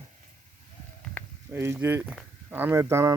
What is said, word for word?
এই যে আমের দানা